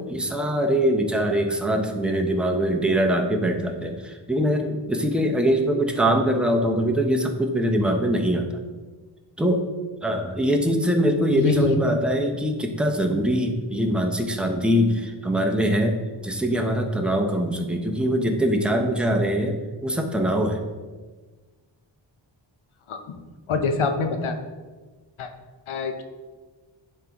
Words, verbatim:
ये सारे विचार एक साथ मेरे दिमाग में डेरा डाल के बैठ जाते हैं। लेकिन अगर इसी के अगेंस्ट में कुछ काम कर रहा होता हूँ कभी, तो ये सब कुछ मेरे दिमाग में नहीं आता। तो अ, ये चीज़ से मेरे को ये भी समझ में आता है कि कितना ज़रूरी ये मानसिक शांति हमारे लिए है, जिससे कि हमारा तनाव कम हो सके, क्योंकि वो जितने विचार मुझे आ रहे हैं वो सब तनाव है। हाँ, और जैसे आपने बताया